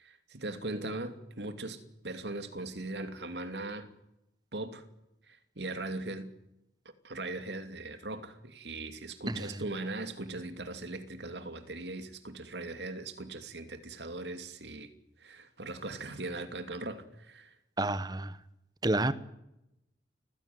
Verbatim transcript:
Si te das cuenta, muchas personas consideran a Maná pop y a Radiohead, Radiohead de rock. Y si escuchas tu Maná, escuchas guitarras eléctricas bajo batería, y si escuchas Radiohead, escuchas sintetizadores y otras cosas que no tienen nada que ver con rock. Ah, claro.